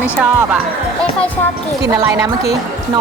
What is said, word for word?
ไม่ชอบอ่ะไม่ค่อยชอบกินกินอะไรนะเมื่อกี้น